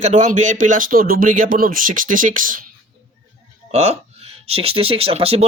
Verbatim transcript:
kaduhang V I P last to, doble gyapon og sixty-six. Oh? sixty-six ang possible